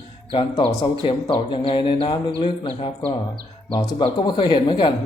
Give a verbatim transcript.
การตอกเสาเข็มตอกยังไงในน้ำลึกๆนะครับก็บ่าวสุบ่าวก็ไม่เคยเห็นเหมือนกัน